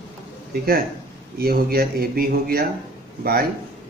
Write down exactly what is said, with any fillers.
ठीक है, ये हो गया ए बी हो गया बाई